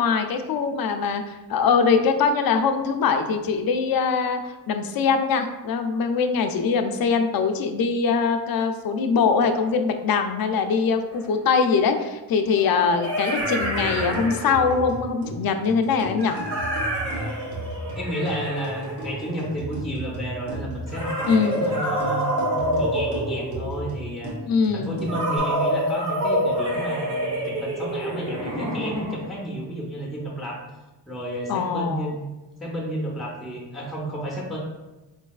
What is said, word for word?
Ngoài cái khu mà mà ờ đấy cái coi như là hôm thứ bảy thì chị đi uh, đầm sen nha. Đó, nguyên ngày chị đi đầm sen, tối chị đi uh, phố đi bộ hay công viên Bạch Đằng hay là đi uh, khu phố Tây gì đấy. Thì thì uh, cái lịch trình ngày hôm sau hôm hôm chủ nhật như thế nào em nhỉ? Em nghĩ là là ngày chủ nhật thì buổi chiều là về rồi nên là mình sẽ ừ. nhẹ nhàng nhẹ nhàng thôi. Thì ừ. thành phố Hồ Chí Minh thì em nghĩ là có những cái địa điểm mà chụp hình sống ảo mà dành cho trẻ em chụp khá nhiều, ví dụ như là Dinh Độc Lập rồi sát bên Dinh sát bên Dinh Độc Lập thì à, không không phải sát bên